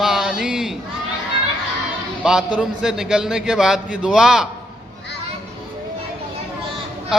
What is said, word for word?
पानी, बाथरूम से निकलने के बाद की दुआ,